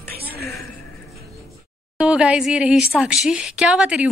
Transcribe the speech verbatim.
तो गाइस ये रही साक्षी, क्या हुआ तेरी